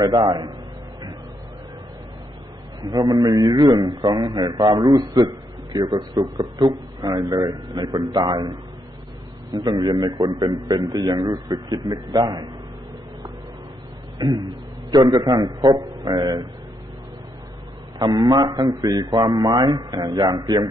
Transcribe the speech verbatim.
ไปได้เพราะมันไม่มีเรื่องของความรู้สึกเกี่ยวกับสุขกับทุกข์อะไรเลยในคนตายมันต้องเรียนในคนเป็นๆที่ยังรู้สึกคิดนึกได้ จนกระทั่งพบธรรมะทั้งสี่ความหมายอย่างเพียง